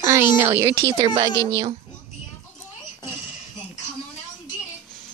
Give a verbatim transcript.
I know, your teeth are bugging you.